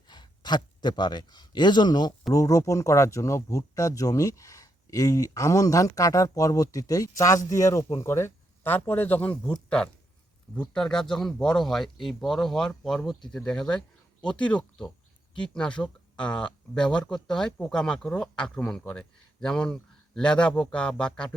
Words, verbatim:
থাকতে পারে। এজন্য রোপণ করার জন্য ভুট্টার জমি এই আমন ধান কাটার পরবর্তীতেই চাষ দিয়ে রোপণ করে। তারপরে যখন ভুট্টার ভুট্টার গাছ যখন বড় হয়, এই বড় হওয়ার পরবর্তীতে দেখা যায় অতিরিক্ত কীটনাশক ব্যবহার করতে হয়, পোকামাকড়ও আক্রমণ করে, যেমন লেদা পোকা বা কাটু